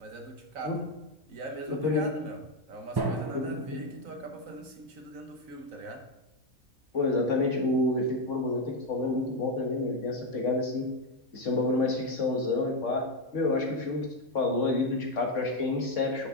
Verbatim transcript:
Mas é do DiCaprio. E é a mesma pegada, meu. É umas coisas nada a ver que tu acaba fazendo sentido dentro do filme, tá ligado? Pô, exatamente, o efeito borboleta que tu falou é muito bom também, né? Ele tem essa pegada assim, de ser um bagulho mais ficçãozão e pá. Meu, eu acho que o filme que tu falou ali do DiCaprio, eu acho que é Inception.